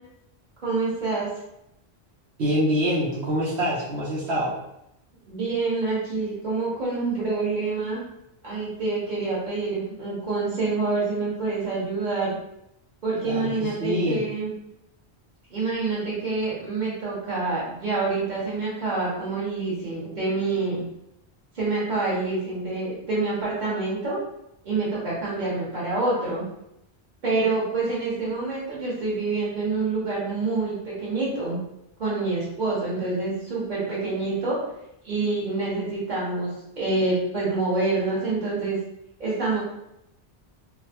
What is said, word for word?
¿Cómo estás? Bien, bien, ¿tú cómo estás? ¿Cómo has estado? Bien, aquí como con un problema. Ahí te quería pedir un consejo a ver si me puedes ayudar, porque Claro que imagínate sí. que, imagínate que me toca, ya ahorita se me acaba como el leasing de mi, se me acaba el leasing de, de mi apartamento y me toca cambiarme para otro. Pero pues en este momento yo estoy viviendo en un lugar muy pequeñito con mi esposo, entonces es súper pequeñito y necesitamos eh, pues movernos, entonces estamos